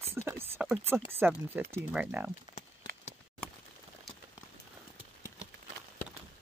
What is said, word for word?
So it's like seven fifteen right now.